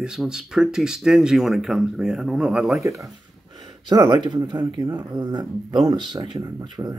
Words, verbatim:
This one's pretty stingy when it comes to me. I don't know. I like it. I said I liked it from the time it came out. Other than that bonus section, I'd much rather